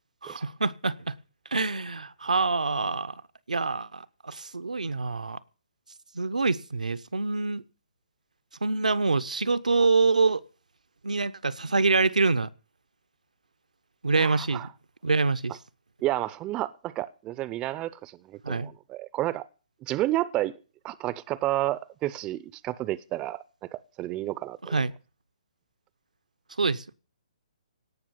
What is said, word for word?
はあ、いやー、すごいな。すごいっすね。そん、そんなもう仕事になんか捧げられてるのが羨ましい。羨ましいです。いや、まあそんな、なんか全然見習うとかじゃないとはい。思うので、これなんか自分に合った働き方ですし、生き方できたら、なんかそれでいいのかなと思います。はい。そうですよ。